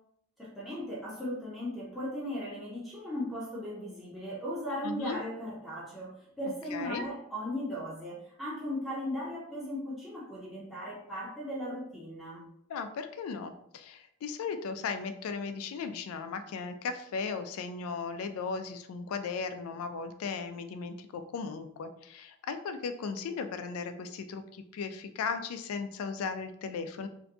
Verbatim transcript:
Certamente, assolutamente, puoi tenere le medicine in un posto ben visibile o usare un Mh-mh. diario cartaceo per Okay. segnare ogni dose. Anche un calendario appeso in cucina può diventare parte della routine. Ah, perché no? Di solito, sai, metto le medicine vicino alla macchina del caffè o segno le dosi su un quaderno, ma a volte mi dimentico comunque. Hai qualche consiglio per rendere questi trucchi più efficaci senza usare il telefono?